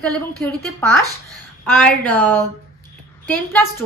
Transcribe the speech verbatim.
এবং থিওরিতে পাস আর ten plus two